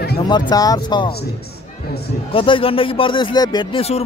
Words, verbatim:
Number चार छ। कतै गण्डकी प्रदेशले भेट्ने सुरु